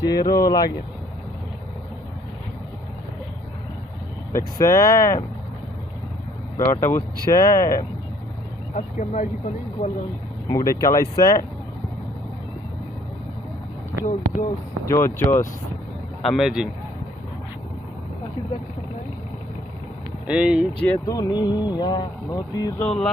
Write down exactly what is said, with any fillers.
চেরো লাগে দেখছেন ব্যাপারটা বুঝছেন আজকে আমরা কি বললাম মুখ দেখে চালাইছে জোস জোস জোস জোস অ্যামেজিং এই যে দুনিয়া নদীর